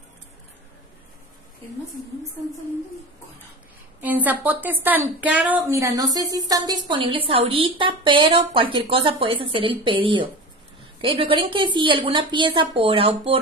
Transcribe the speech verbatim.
¿Qué más? ¿No me están saliendo ni cono? En Zapote es tan caro. Mira, no sé si están disponibles ahorita, pero cualquier cosa puedes hacer el pedido. ¿Okay? Recuerden que si alguna pieza por A o por